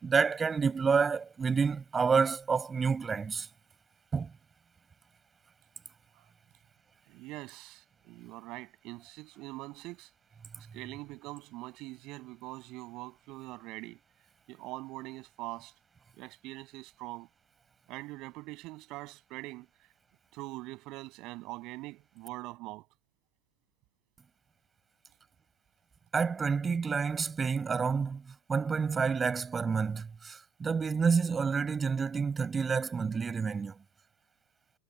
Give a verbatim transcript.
that can deploy within hours of new clients. Yes, you are right. In six in month six, scaling becomes much easier because your workflows are ready, your onboarding is fast, your experience is strong, and your reputation starts spreading through referrals and organic word of mouth. At twenty clients paying around one point five lakhs per month, the business is already generating thirty lakhs monthly revenue.